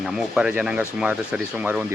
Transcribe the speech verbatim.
ನಮ್ಮ ಉಪ್ಪಾರ ಜನಾಂಗ ಸುಮಾರು ಸರಿ ಸುಮಾರು ಒಂದು